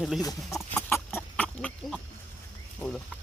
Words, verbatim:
Ôi